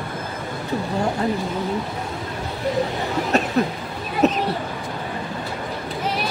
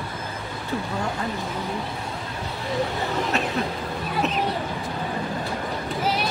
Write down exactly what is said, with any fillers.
Tubaan.